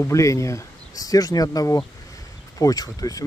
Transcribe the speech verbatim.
углубления стержня одного в почву. То есть